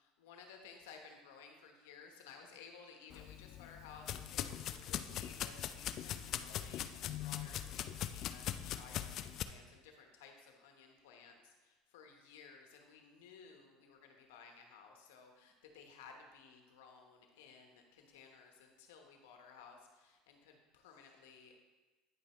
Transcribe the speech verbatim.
One of the things I've been growing for years, and I was able to even, we just bought our house. Different types of onion plants for years, and we knew we were going to be buying a house, so that they had to be grown in containers until we bought our house and could permanently